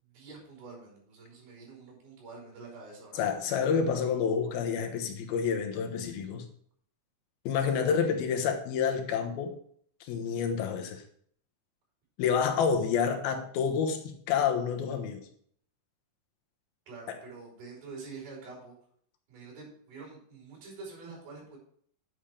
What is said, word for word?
días puntualmente. O sea, no se me viene uno puntualmente a la cabeza ahora. Sa- ¿Sabes lo que pasa cuando vos buscas días específicos y eventos específicos? Imagínate repetir esa ida al campo quinientas veces. Le vas a odiar a todos y cada uno de tus amigos. Claro, pero dentro de ese viaje al campo, imagínate, hubieron muchas situaciones en las cuales